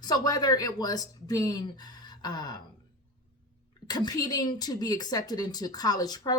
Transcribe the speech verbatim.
So whether it was being um, competing to be accepted into college programs,